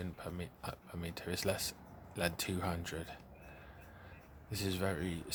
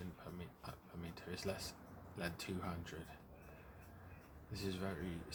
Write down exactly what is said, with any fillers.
per, me- per meter. It's less than two hundred. This is very